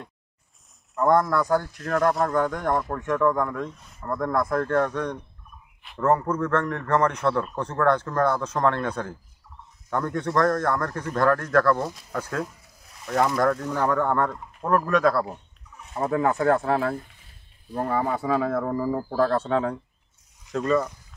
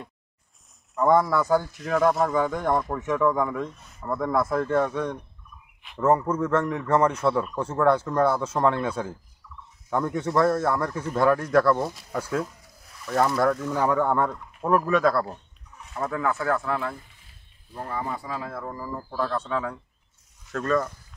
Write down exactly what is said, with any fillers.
আমার নার্সারির ঠিকানাটা আপনাকে জানা দেই, আমার পরিচয়টাও জানা দেই। আমাদের নার্সারিটা আছে রংপুর বিভাগ নীলফামারী সদর কচুপাড়া হাইস্কুল মেলা আদর্শ মানিক নার্সারি। আমি কিছু ভাই ওই আমের কিছু ভ্যারাইটিস দেখাবো আজকে। ওই আম ভ্যারাইটি মানে আমার আমার প্লটগুলো দেখাবো, আমাদের নার্সারি আসনা নাই এবং আম আসনা নাই আর অন্য অন্য প্রোডাক্ট আসনা নাই, সেগুলো